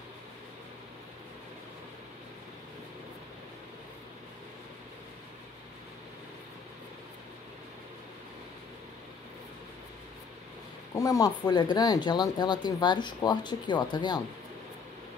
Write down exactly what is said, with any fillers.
Como é uma folha grande, ela, ela tem vários cortes aqui, ó, tá vendo?